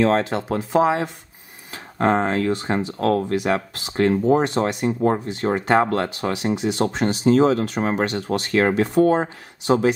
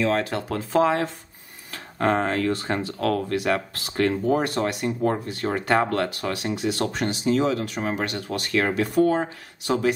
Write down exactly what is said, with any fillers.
M I U I twelve point five. Uh, use hands-off with app screen board, so I think work with your tablet. So I think this option is new. I don't remember if it was here before. So basically